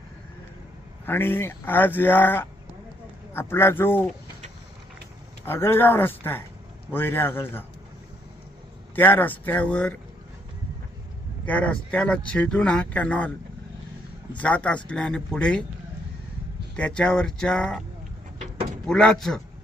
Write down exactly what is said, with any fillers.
आणि आज या आपला जो आगळगाव रस्ता आहे, भोयरे आगळगाव, त्या रस्त्यावर त्या रस्त्याला छेदून हा कॅनॉल जात असल्याने पुढे त्याच्यावरच्या पुलाचं